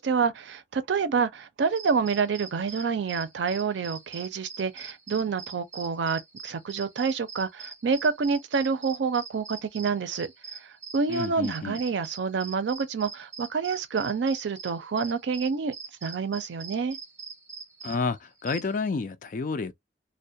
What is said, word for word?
では、例えば、誰でも見られるガイドラインや対応例を掲示して、どんな投稿が削除対象か明確に伝える方法が効果的なんです。運うん、うん、用の流うん。れや相談窓口も分かりやすく案内すると不安の軽減につながりますよね。ああ、ガイドラインや対応例